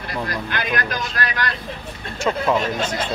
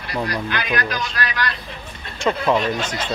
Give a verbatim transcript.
My mum, my brother. Çok pahalı elli sekiz